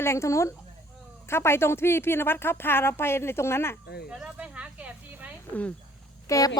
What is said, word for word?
แหล่งตรงนู้นเข้าไปตรงที่พี่นวัดเขาพาเราไปในตรงนั้นน่ะเดี๋ยวเราไปหาแกบดีไหมแกบ